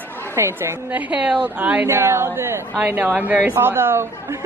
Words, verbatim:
painting. Nailed. I know. Nailed it. I know. I'm very smart. Although.